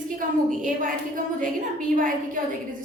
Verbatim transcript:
की कम होगी, a wire की कम हो जाएगी ना, बी वायर की क्या हो जाएगी,